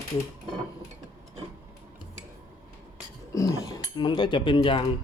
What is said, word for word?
มันก็จะเป็นยาง